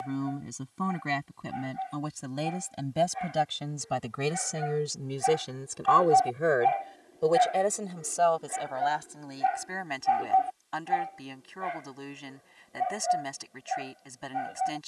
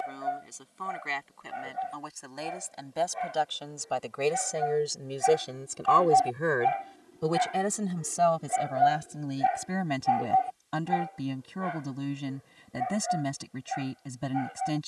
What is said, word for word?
room is a phonograph equipment on which the latest and best productions by the greatest singers and musicians can always be heard, but which Edison himself is everlastingly experimenting with, under the incurable delusion that this domestic retreat is but an extension